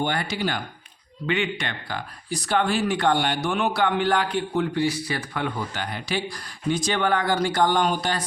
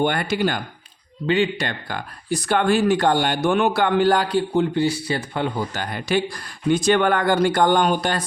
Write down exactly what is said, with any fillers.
हुआ है, ठीक ना, ब्रिज टाइप का, इसका भी निकालना है। दोनों का मिला के कुल पृष्ठ क्षेत्रफल होता है, ठीक। नीचे वाला अगर निकालना होता है